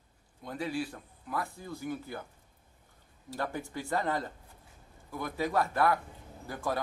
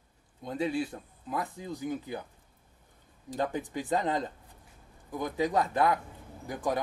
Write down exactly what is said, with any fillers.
Uma delícia. Maciozinho aqui, ó. Não dá pra desperdiçar nada. Eu vou até guardar, decorar.